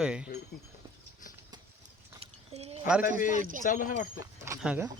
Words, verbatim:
चालू आहे वाटतं. हा का?